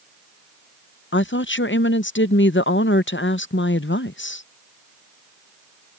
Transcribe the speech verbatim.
I thought your Eminence did me the honor to ask my advice.